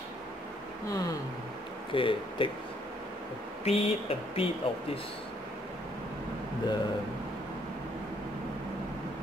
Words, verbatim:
Hmm. Okay, take a bit, a bit of this, the